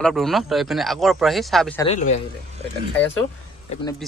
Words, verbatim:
অলপ দূৰ ন তো এইপিনে আগৰ পৰা আহি চাহ বিচাৰি লৈ আহিলে তো এটা খাই আছো এইপিনে